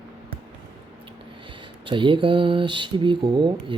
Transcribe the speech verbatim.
자, 얘가 십이고